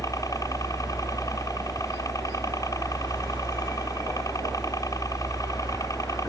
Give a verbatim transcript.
(no speech)